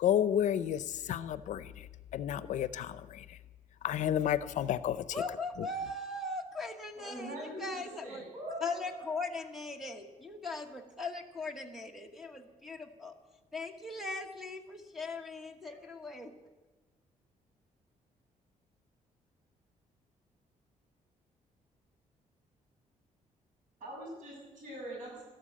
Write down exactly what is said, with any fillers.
Go where you're celebrated and not where you're tolerated. I hand the microphone back over to you. Coordinated. You guys were color coordinated. You guys were color coordinated. It was beautiful. Thank you, Leslie, for sharing. Take it away. I was just tearing up.